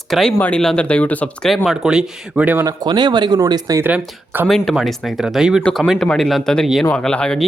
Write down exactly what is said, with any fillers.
Subscribe ಮಾಡಿಲ್ಲ ಅಂದರೆ ದಯವಿಟ್ಟು ಸಬ್ಸ್ಕ್ರೈಬ್ ಮಾಡ್ಕೊಳ್ಳಿ. ವಿಡಿಯೋವನ್ನು ಕೊನೆವರೆಗೂ ನೋಡಿ ಸ್ನೇಹಿತರೆ. ಕಮೆಂಟ್ ಮಾಡಿ ಸ್ನೇಹಿತರೆ, ದಯವಿಟ್ಟು ಕಮೆಂಟ್ ಮಾಡಿಲ್ಲ ಅಂತಂದರೆ ಏನೂ ಆಗಲ್ಲ. ಹಾಗಾಗಿ